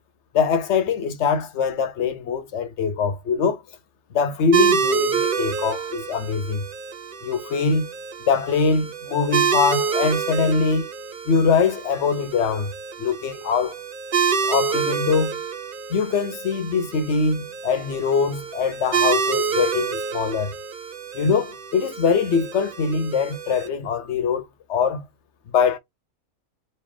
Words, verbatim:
The exciting starts when the plane moves and take off. You know, the feeling during the takeoff is amazing. You feel the plane moving fast and suddenly you rise above the ground. Looking out of the window, you can see the city and the roads and the houses getting smaller. You know, it is very difficult feeling than traveling on the road or by